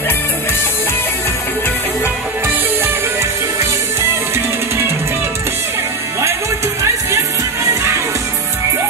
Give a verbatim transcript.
Why don't you guys get